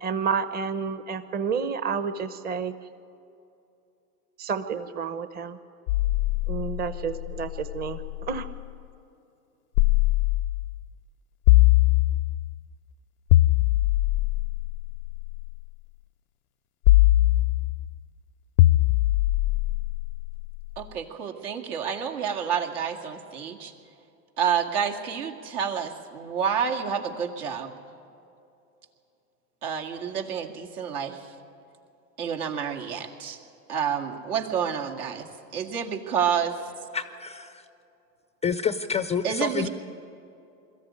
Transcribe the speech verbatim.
And my and and for me, I would just say something's wrong with him. Mm, That's just that's just me. Okay, cool. Thank you. I know we have a lot of guys on stage. Uh, guys, can you tell us why you have a good job, uh, you're living a decent life, and you're not married yet? Um, what's going on, guys? Is it because It's because is it something. be-